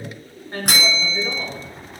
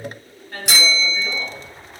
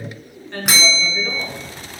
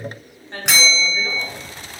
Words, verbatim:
And what of it all?